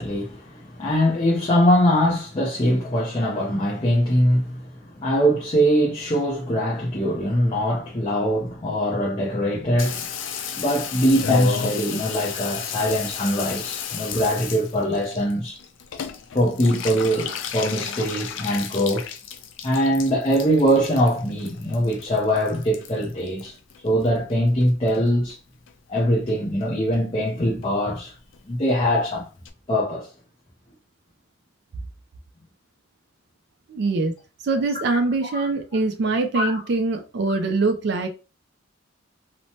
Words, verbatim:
And if someone asks the same question about my painting, I would say it shows gratitude, you know, not loud or decorated, but deep and steady, you know, like a silent sunrise. You know, gratitude for lessons, for people, for mystery and growth, and every version of me, you know, which survived difficult days. So that painting tells everything, you know, even painful parts, they had some purpose. Yes. So this ambition is my painting would look like